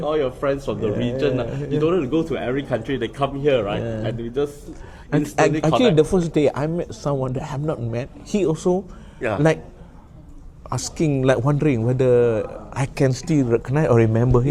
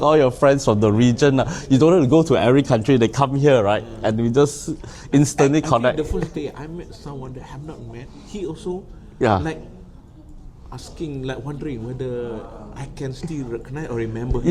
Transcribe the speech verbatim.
all your friends from the region. Yeah, yeah, yeah. You don't have to go to every country. They come here, right? Yeah. And we just instantly and, and connect. Actually, the first day I met someone that I have not met. He also yeah. like asking, like wondering whether I can still can I remember him.